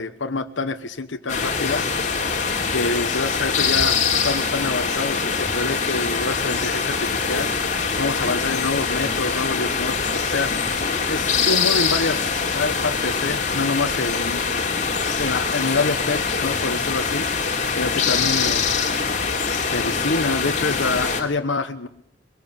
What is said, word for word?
de forma tan eficiente y tan rápida, que gracias a eso ya estamos tan avanzados y se prevé que gracias a la inteligencia artificial vamos a avanzar en nuevos métodos, nuevos diagnósticos. O sea, es un modo en varias, varias partes, ¿eh? No nomás en, en, la, en el área tech, ¿no? Por decirlo así, sino que también en medicina. De hecho es la área más